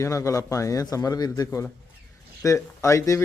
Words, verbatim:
ਇਹਨਾਂ ਕੋਲ ਆਪਾਂ ਆਏ ਆ ਸਮਰਵੀਰ ਦੇ ਕੋਲ ਤੇ ਅੱਜ ਦੇ